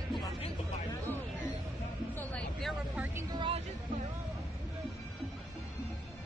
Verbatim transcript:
So like there were parking garages.